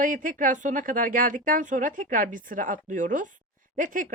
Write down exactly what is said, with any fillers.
Tekrar sona kadar geldikten sonra tekrar bir sıra atlıyoruz ve tekrar